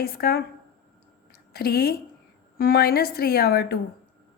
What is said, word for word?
इसका three minus three hour to